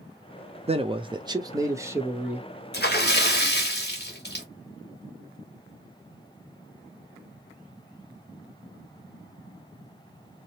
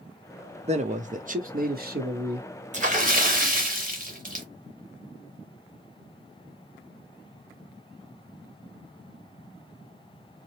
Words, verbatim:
Then it was that Chip's Native Chivalry.